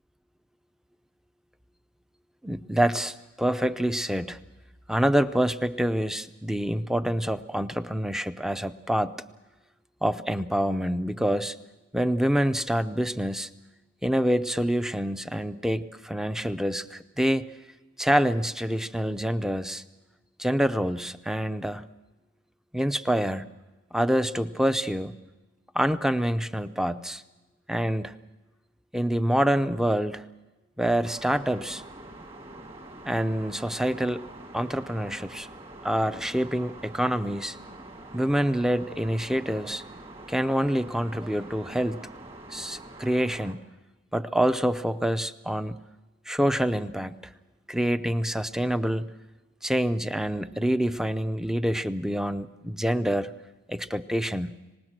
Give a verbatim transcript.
That's perfectly said. Another perspective is the importance of entrepreneurship as a path of empowerment because when women start business, innovate solutions, and take financial risks, they challenge traditional genders, gender roles, and uh, inspire others to pursue unconventional paths. And in the modern world, where startups and societal entrepreneurships are shaping economies, women led initiatives can only contribute to health s- creation but also focus on social impact, creating sustainable change and redefining leadership beyond gender expectation.